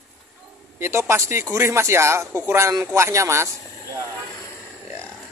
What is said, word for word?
Itu pasti gurih Mas ya, ukuran kuahnya Mas. Ya. Ya.